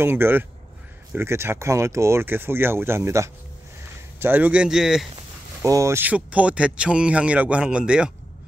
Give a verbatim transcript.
별 이렇게 작황을 또 이렇게 소개하고자 합니다. 자, 요게 이제 어, 슈퍼 대청향이라고 하는 건데요.